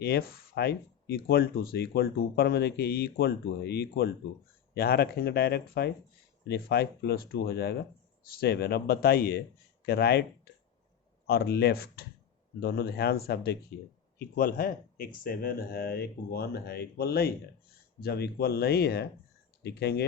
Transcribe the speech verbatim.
F five equal to से, equal to ऊपर में देखिए इक्वल टू है, इक्वल टू यहाँ रखेंगे डायरेक्ट फाइव, यानी फाइव प्लस टू हो जाएगा सेवन। अब बताइए कि राइट और लेफ्ट दोनों ध्यान से आप देखिए इक्वल है, एक सेवन है एक वन है, इक्वल नहीं है। जब इक्वल नहीं है लिखेंगे